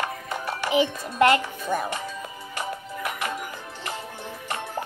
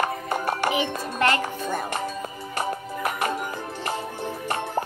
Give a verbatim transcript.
It's bag flow.